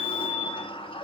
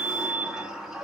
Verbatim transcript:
(no speech)